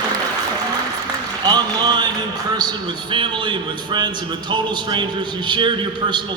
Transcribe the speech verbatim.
Online, in person, with family and with friends and with total strangers, you shared your personal